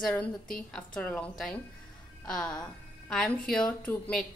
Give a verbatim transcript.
Arundhati after a long time. Uh, I am here to make